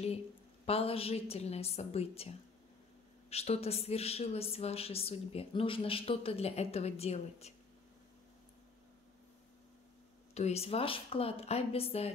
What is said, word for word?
положительное событие, что-то свершилось в вашей судьбе, нужно что-то для этого делать. То есть ваш вклад обязательно.